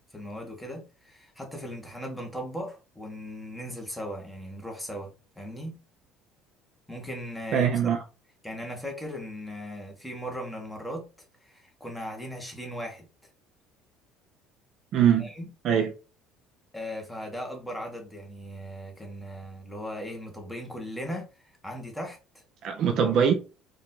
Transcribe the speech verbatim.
في المواد وكده. حتى في الامتحانات بنطبق وننزل سوا، يعني نروح سوا، فاهمني؟ ممكن آه، فاهم مثلا، آه. يعني انا فاكر ان آه، في مرة من المرات كنا قاعدين عشرين واحد. امم. فاهم؟ ايوه. آه، فده اكبر عدد يعني. آه، كان آه، اللي هو ايه، مطبقين كلنا عندي تحت. و... مطبقين.